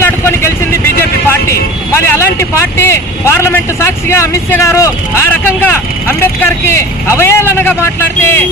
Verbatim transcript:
కట్టుకొని గెలిచింది BJP party. మరి అలాంటి పార్టీ పార్లమెంటు సాక్షిగా అమిత్ షా గారు ఆ రకంగా అంబేద్కర్ కి అవహేళనగా మాట్లాడితే